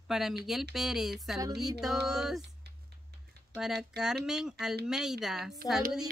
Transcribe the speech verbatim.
Para Miguel Pérez, saluditos. Saluditos. Para Carmen Almeida, saluditos.